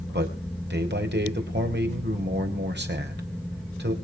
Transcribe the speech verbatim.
But day by day, the poor maiden grew more and more sad, till